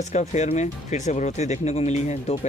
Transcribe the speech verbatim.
इसका फेयर में फिर से बढ़ोतरी देखने को मिली है। दो